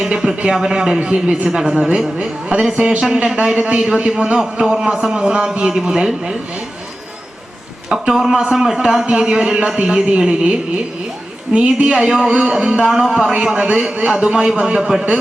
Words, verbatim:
പ്രഖ്യാപനം ഡൽഹിയിൽ വെച്ച് നടന്നത്. അതിനുശേഷം രണ്ടായിരത്തി ഇരുപത്തി മൂന്ന് ഒക്ടോബർ മാസം മൂന്നാം തീയതി മുതൽ ഒക്ടോബർ മാസം എട്ടാം തീയതി വരെയുള്ള തീയതികളിൽ നീതി ആയോഗ് എന്താണോ പറയുന്നത് അതുമായി ബന്ധപ്പെട്ട്